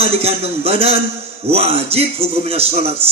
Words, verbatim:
dikandung badan, wajib hukumnya sholat